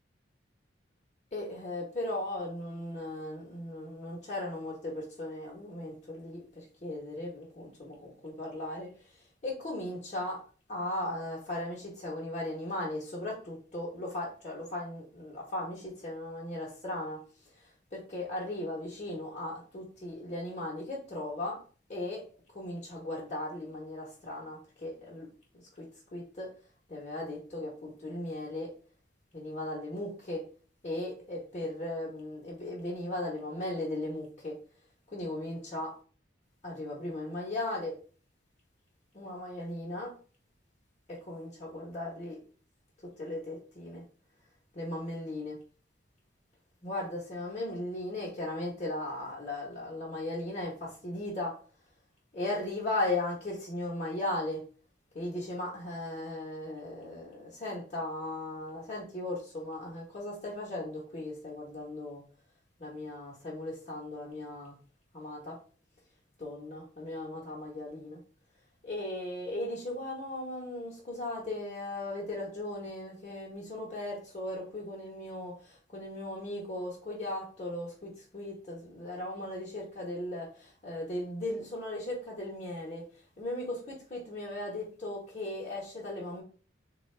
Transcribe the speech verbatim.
E, eh, però non, non- non c'erano molte persone al momento lì per chiedere, per cui, insomma, con cui parlare, e comincia a eh, fare amicizia con i vari animali e soprattutto lo fa, cioè, lo fa, in- fa amicizia in una maniera strana, perché arriva vicino a tutti gli animali che trova e comincia a guardarli in maniera strana, perché eh, Squid Squid le aveva detto che appunto il miele veniva dalle mucche e, e per, ehm, e- e veniva dalle mammelle delle mucche. Quindi comincia, arriva prima il maiale, una maialina, e comincia a guardargli tutte le tettine, le mammelline. Guarda, se mammelline, chiaramente la, la, la, la maialina è infastidita e arriva e anche il signor maiale che gli dice: Ma eh, senta, senti orso, ma cosa stai facendo qui? Stai guardando la mia, stai molestando la mia amata donna, la mia amata maialina. E, e gli dice: Guarda, no, no, scusate, eh, avete ragione, perché mi sono perso, ero qui con il mio, con il mio amico scoiattolo, Squid Squid, eravamo alla ricerca del, eh, de- del- sono alla ricerca del miele. Il mio amico Squid Squid mi aveva detto che esce dalle mammelle.